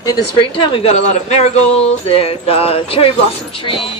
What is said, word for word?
In the springtime, we've got a lot of marigolds and uh, cherry blossom trees.